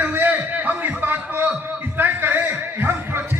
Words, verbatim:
हुए हम इस बात को इस तय करें कि हम सुरक्षित